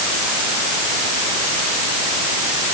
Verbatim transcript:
(no speech)